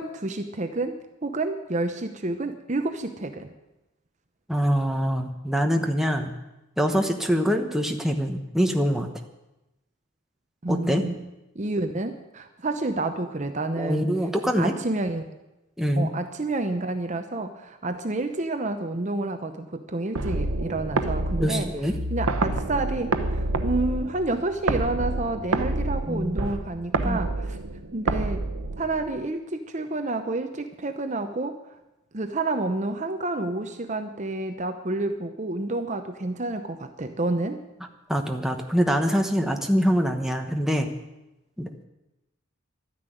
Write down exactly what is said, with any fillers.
두 시 퇴근 혹은 열 시 출근, 일곱 시 퇴근. 어, 나는 그냥 여섯 시 출근, 두 시 퇴근이 좋은 것 같아. 어때? 이유는 사실 나도 그래. 나는 오, 똑같네? 아침형, 응. 어, 아침형 인간이라서 아침에 일찍 일어나서 운동을 하거든. 보통 일찍 일어나서. 몇 근데 시에? 그냥 아싸리 음, 한 여섯 시에 일어나서 내 할 일하고 운동을 가니까 근데 차라리 일찍 출근하고 일찍 퇴근하고 그 사람 없는 한간 오후 시간대에 나 볼일 보고 운동 가도 괜찮을 것 같아. 너는? 나도, 나도. 근데 나는 사실 아침형은 아니야. 근데